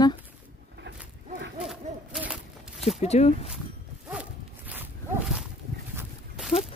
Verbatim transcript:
Chippy-doo. Hop.